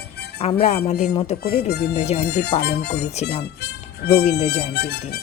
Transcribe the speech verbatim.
আমরা আমাদের মতো করে রবীন্দ্র জয়ন্তী পালন করেছিলাম রবীন্দ্র জয়ন্তীর দিন।